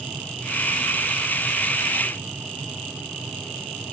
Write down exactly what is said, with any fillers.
(no speech)